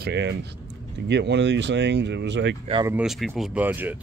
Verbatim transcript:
And to get one of these things, it was like out of most people's budget.